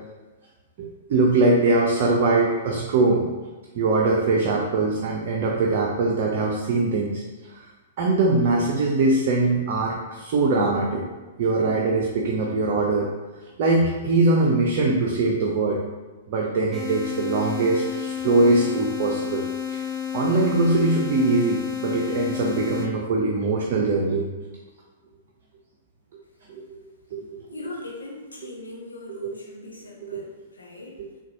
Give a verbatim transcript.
look like they have survived a storm. You order fresh apples and end up with apples that have seen things. And the messages they send are so dramatic. Your rider is picking up your order like he's on a mission to save the world, but then he takes the longest, slowest route possible. Online grocery should be easy, but it ends up becoming a full emotional journey. You know, even cleaning your room should be simple, right?